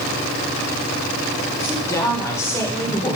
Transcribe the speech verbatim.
Sit down, I say.